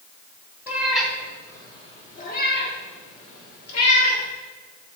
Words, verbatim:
(no speech)